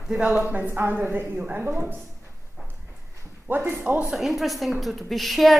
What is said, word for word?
developments under the E U envelopes. What is also interesting to, to be shared